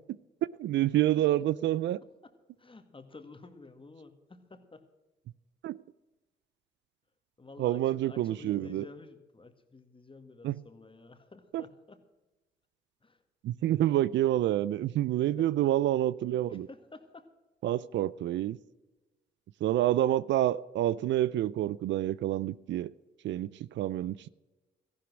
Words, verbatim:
Ne diyordu orada sonra? Hatırlamıyorum ama. Vallahi Almanca açıp, açıp konuşuyor bir de. izleyeceğim. Açıp izleyeceğim biraz sonra ya. Bakayım ona yani. Ne diyordu valla onu hatırlayamadım. Passport please. Sonra adam hatta altına yapıyor korkudan yakalandık diye. Şeyin içi, kamyonun içi.